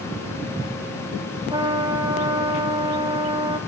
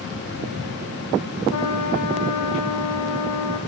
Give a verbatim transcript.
(no speech)